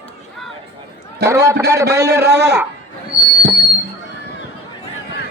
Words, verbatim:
తర్వాత గారు బయలుదేరి రావాలా.